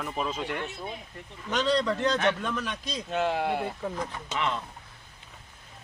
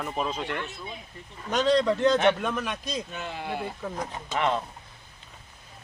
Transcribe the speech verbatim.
નો પરોસો છે ના ના બઢિયા જબલામાં નાખી ને બેક કરી નાખો હા